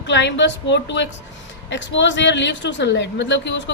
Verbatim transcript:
climb a spore to ex, expose their leaves to sunlight, मतलब कि उसको